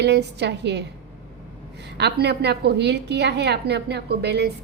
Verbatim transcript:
Balance चाहिए। आपने अपने आप को हील किया है, आपने अपने आप को बैलेंस